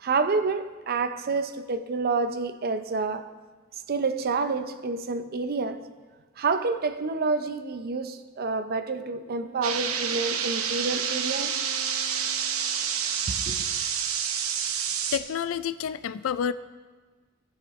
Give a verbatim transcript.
However, access to technology is uh, still a challenge in some areas. How can technology be used uh, better to empower women in rural areas? Technology can empower